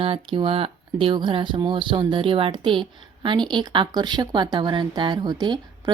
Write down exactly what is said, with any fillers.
किंवा देवघरासमोर सौंदर्य वाढते आणि एक आकर्षक वातावरण तयार होते.